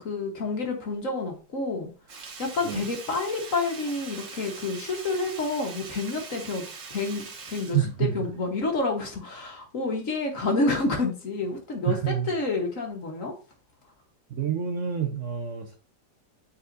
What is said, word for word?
그 경기를 본 적은 없고 약간 네. 되게 빨리빨리 이렇게 그 슛을 해서 뭐 백몇 대 몇, 백, 백몇 대 몇 막 이러더라고요. 그래서 오 이게 가능한 건지 그때 몇 세트 이렇게 하는 거예요? 농구는 어